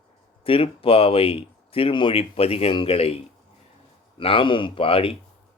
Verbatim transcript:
திருப்பாவை திருமொழி பதிகங்களை நாமும் பாடி